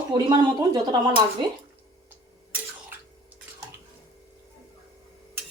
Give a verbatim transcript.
পরিমাণ মতন যতটা আমার লাগবে।